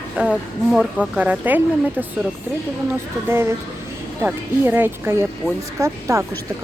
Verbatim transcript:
Морква карательна мита сорок три дев'яносто дев'ять. Так, і редька японська, також така